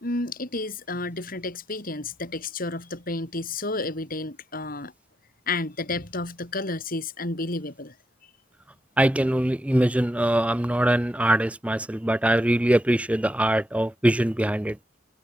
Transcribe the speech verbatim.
Mm, it is a different experience. The texture of the paint is so evident, uh, and the depth of the colors is unbelievable. I can only imagine. Uh, I'm not an artist myself, but I really appreciate the art of vision behind it.